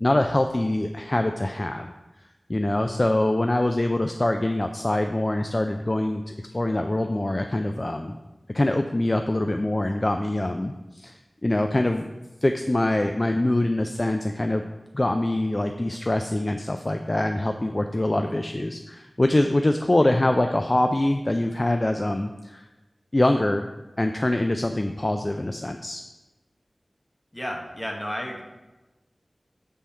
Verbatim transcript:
not a healthy habit to have, you know? So when I was able to start getting outside more and started going to exploring that world more, I kind of, um, it kind of opened me up a little bit more and got me, um, you know, kind of fixed my, my mood in a sense and kind of got me like de-stressing and stuff like that and helped me work through a lot of issues, which is, which is cool to have like a hobby that you've had as um, younger and turn it into something positive in a sense. Yeah, yeah, no, I